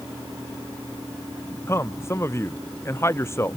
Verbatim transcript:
Come, some of you, and hide yourself